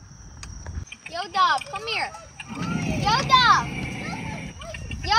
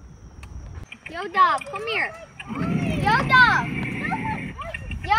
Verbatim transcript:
Yo, dog, come here. Yo, dog.